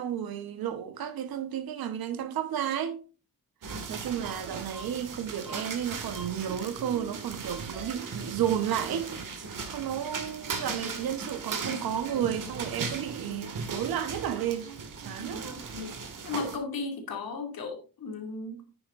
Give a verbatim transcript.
xong rồi lộ các cái thông tin khách hàng mình đang chăm sóc ra ấy. Nói chung là dạo này công việc em ấy nó còn nhiều nữa cơ, nó còn kiểu nó bị, bị dồn lại ấy. Xong nó dạo này nhân sự còn không có người, xong rồi em cứ bị rối loạn hết cả lên. Chán lắm. Nhưng mà công ty thì có kiểu